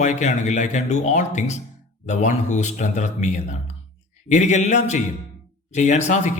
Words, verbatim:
വായിക്കുകയാണെങ്കിൽ I can do all things the one who സ്ട്രെങ്തനത്ത് me എന്നാണ്. എനിക്കെല്ലാം ചെയ്യും ചെയ്യാൻ സാധിക്കും.